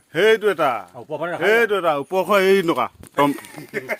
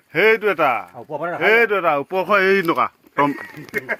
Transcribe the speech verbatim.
সেইটো এটা সেইটো এটা ওপৰখন এই নকা